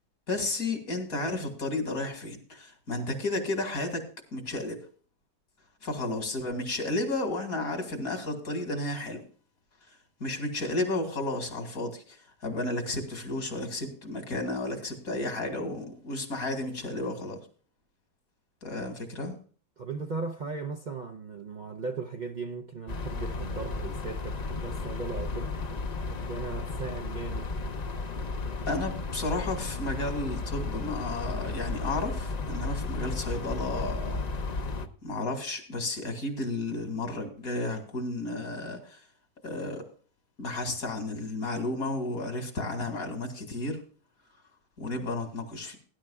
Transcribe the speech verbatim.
بس انت عارف الطريق ده رايح فين. ما انت كده كده حياتك متشقلبة، فخلاص تبقى متشقلبة وانا عارف ان اخر الطريق ده نهاية حلوة. مش متشقلبة وخلاص على الفاضي، ابقى انا لا كسبت فلوس ولا كسبت مكانة ولا كسبت اي حاجة و... واسم حياتي متشقلبة وخلاص. فاهم فكرة؟ طب انت تعرف حاجة مثلا عن المعادلات والحاجات دي؟ ممكن انا حد يحضرها ويسافر يدرس صيدلة او كده، وانا هتساعد جامد. انا بصراحة في مجال الطب ما يعني اعرف، انما في مجال صيدلة ما اعرفش. بس اكيد المرة الجاية هكون آه، آه، بحثت عن المعلومة وعرفت عنها معلومات كتير، ونبقى نتناقش فيه.